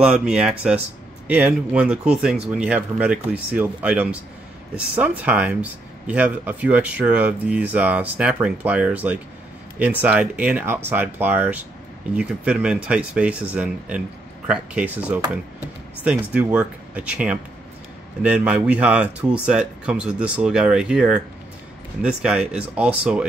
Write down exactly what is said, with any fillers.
allowed me access. And one of the cool things when you have hermetically sealed items is sometimes you have a few extra of these uh, snap ring pliers, like inside and outside pliers, and you can fit them in tight spaces and, and crack cases open. These things do work a champ. And then my Wiha tool set comes with this little guy right here, and this guy is also